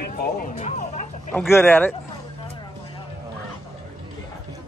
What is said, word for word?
I'm good at it.